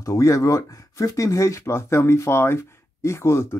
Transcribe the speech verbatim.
So we have got fifteen h plus seventy-five equals to